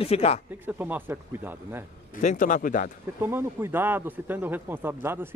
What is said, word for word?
Ficar. Tem que você tomar certo cuidado, né? Tem que tomar cuidado. Você tomando cuidado, você tendo responsabilidade,